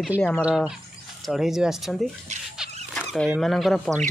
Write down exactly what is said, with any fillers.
आमर चढ़ई जो आसछंती तो एमानकर पंज